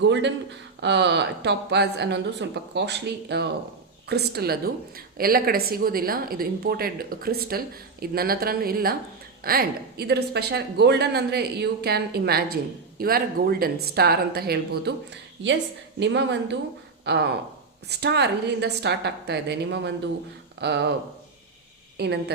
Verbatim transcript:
Golden ಟಾಪಾಸ್ ಅನ್ನೋದು ಸ್ವಲ್ಪ costly crystal, ಅದು ಎಲ್ಲ ಕಡೆ ಸಿಗೋದಿಲ್ಲ, ಇದು ಇಂಪೋರ್ಟೆಡ್ ಕ್ರಿಸ್ಟಲ್, ಇದು ನನ್ನ ಹತ್ರನೂ ಇಲ್ಲ. ಆ್ಯಂಡ್ ಇದರ ಸ್ಪೆಷಲ್ ಗೋಲ್ಡನ್ ಅಂದರೆ you can imagine you are golden star ಅಂತ ಹೇಳ್ಬೋದು. ಎಸ್, ನಿಮ್ಮ ಒಂದು ಸ್ಟಾರ್ ಇಲ್ಲಿಂದ ಸ್ಟಾರ್ಟ್ ಆಗ್ತಾ ಇದೆ, ನಿಮ್ಮ ಒಂದು ಏನಂತ